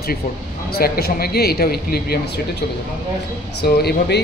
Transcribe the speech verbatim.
Three four so একটা সময় গিয়ে এটাও ইকুইলিব্রিয়াম স্টেটে চলে যাবে। সো এভাবেই